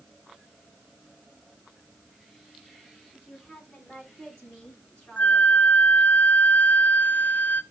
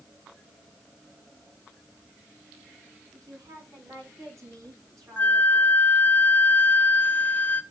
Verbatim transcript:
If you have, then life gives me, the straw replied.